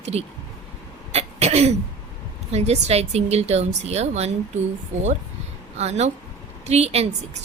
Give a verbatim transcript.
three. I'll just write single terms here, one, two, four. Uh, now three and six.